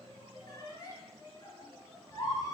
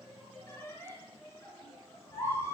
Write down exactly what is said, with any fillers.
(no speech)